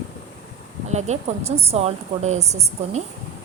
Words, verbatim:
అలాగే కొంచెం సాల్ట్ కూడా వేసేసుకొని